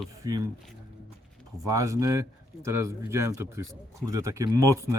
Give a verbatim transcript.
Film poważny. Teraz widziałem to, to jest kurde takie mocne